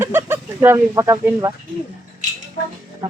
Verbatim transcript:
Grabe, pakapin ba?